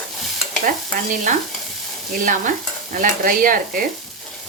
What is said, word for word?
இப்போ தண்ணிலாம் இல்லாமல் நல்லா ட்ரையாக இருக்குது.